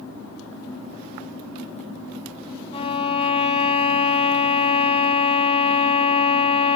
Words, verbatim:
(no speech)